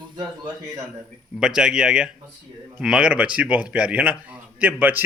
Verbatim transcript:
ਦੂਜਾ ਸੂਆ ਛੇ ਦੰਦ ਆ। ਬੱਚਾ ਕੀ ਆ ਗਿਆ? ਬੱਚੀ ਹੈ ਮਗਰ, ਬੱਚੀ ਬਹੁਤ ਪਿਆਰੀ ਹੈ ਨਾ। ਤੇ ਬੱਚੀ